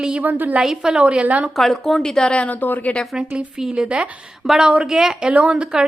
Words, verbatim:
ಈ ಒಂದು ಲೈಫಲ್ಲಿ ಅವ್ರು ಎಲ್ಲಾನು ಕಳ್ಕೊಂಡಿದ್ದಾರೆ ಅನ್ನೋದು ಅವ್ರಿಗೆ ಡೆಫಿನೆಟ್ಲಿ ಫೀಲ್ ಇದೆ. ಬಟ್ ಅವ್ರಿಗೆ ಎಲ್ಲೋ ಒಂದು ಕಡೆ